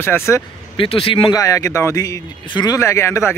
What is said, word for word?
process ਵੀ ਤੁਸੀਂ ਮੰਗਾਇਆ ਕਿੱਦਾਂ ਉਹਦੀ ਸ਼ੁਰੂ ਤੋਂ ਲੈ ਕੇ ਐਂਡ ਤੱਕ